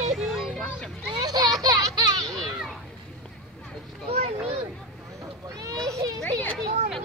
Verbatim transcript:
Watch him.